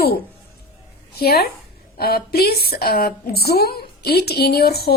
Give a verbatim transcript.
Here, uh, please uh, zoom it in your home.